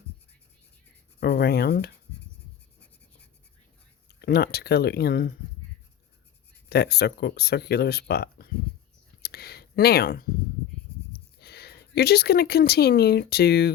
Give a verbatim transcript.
around, not to color in that circle, circular spot. Now, you're just going to continue to